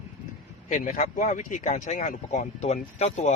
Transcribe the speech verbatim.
เห็นไหมครับว่าวิธีการใช้งานอุปกรณ์ตัวเจ้าตัว